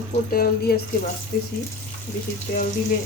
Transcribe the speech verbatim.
অল্প তেল দিয়ে আজকে ভাজতেছি, বেশি তেল দিলে